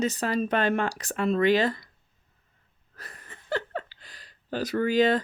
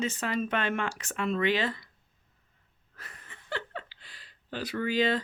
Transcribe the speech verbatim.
Designed by Max and Ria. That's Ria.